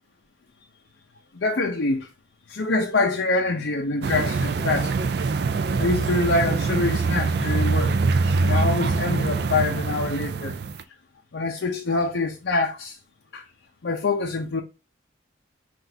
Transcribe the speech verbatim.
Definitely, sugar spikes your energy and then crashes your classic. I used to rely on sugary snacks during work, and I always ended up tired an hour later. When I switched to healthier snacks, my focus improved